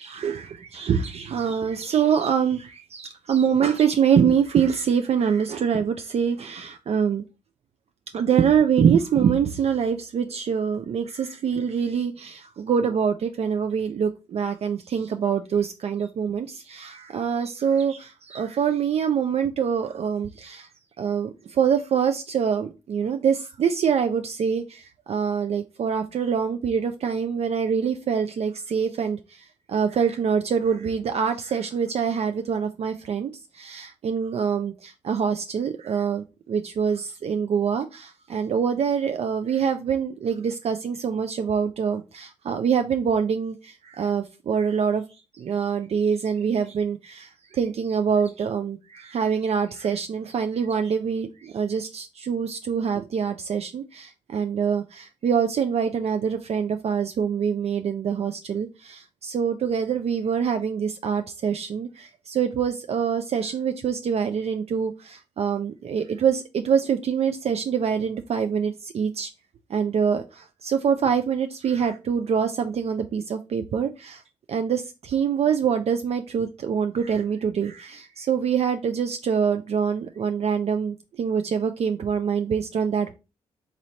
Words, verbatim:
Uh, so, um, a moment which made me feel safe and understood, I would say, um, there are various moments in our lives which uh, makes us feel really good about it whenever we look back and think about those kind of moments. Uh, so, uh, for me, a moment uh, um, uh, for the first uh, you know this this year, I would say, uh, like for after a long period of time when I really felt like safe and uh, felt nurtured, would be the art session which I had with one of my friends in um, a hostel uh, which was in Goa. And over there uh, we have been like discussing so much about uh, how we have been bonding uh, for a lot of uh, days, and we have been thinking about um, having an art session. And finally one day we uh, just choose to have the art session. And uh, we also invite another friend of ours whom we made in the hostel, so together we were having this art session. So it was a session which was divided into um, it, it was it was fifteen minute session divided into five minutes each. And uh, so for five minutes we had to draw something on the piece of paper, and this theme was, what does my truth want to tell me today? So we had just uh, drawn one random thing whichever came to our mind based on that